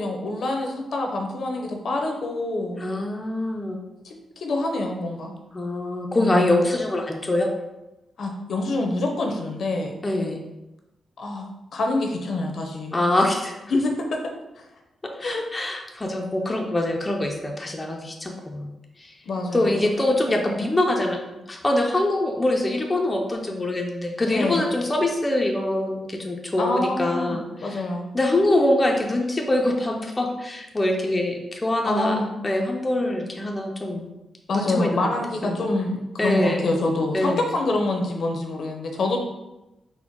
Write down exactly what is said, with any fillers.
그냥 온라인에서 샀다가 반품하는 게 더 빠르고 아. 쉽기도 하네요, 뭔가. 아 거기 아예 음. 영수증을 안 줘요? 아 영수증은 무조건 주는데 예. 아 가는 게 귀찮아요, 다시. 아 맞아. 뭐 그런 맞아요. 그런 거 있어요. 다시 나가기 귀찮고. 또 맞아요. 이게 또 좀 약간 민망하잖아. 아 근데 한국 모르겠어요. 일본은 어떤지 모르겠는데 그래도 일본은 네. 좀 서비스 이런 게 좀 아 좋으니까. 맞아요. 근데 한국은 뭔가 이렇게 눈치 보이고 반품 뭐 이렇게 교환하나 아. 예 환불 이렇게 하나 좀 눈치 맞아요. 보이는 것 말하기가 같아서. 좀 그런 것 같아요, 예. 저도. 예. 성격상 그런 건지 뭔지 모르겠는데 저도